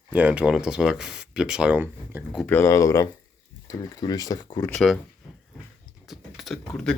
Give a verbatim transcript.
Nie wiem, czy one to sobie tak wpieprzają, jak głupia, no ale dobra. To mi któryś tak kurczę... To, to tak kurde